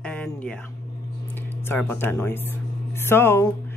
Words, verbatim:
And yeah, sorry about that noise. So